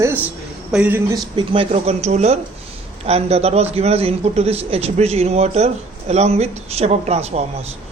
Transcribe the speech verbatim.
this by using this PIC microcontroller, and uh, that was given as input to this H bridge inverter along with step-up transformers.